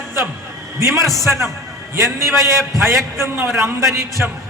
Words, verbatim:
വിമർശനം എന്നിവയെ ഭയക്കുന്ന ഒരു അന്തരീക്ഷം